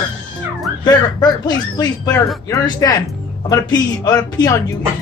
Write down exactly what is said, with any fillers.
Burger, Burger, please, please, Burger. You don't understand. I'm gonna pee. I'm gonna pee on you.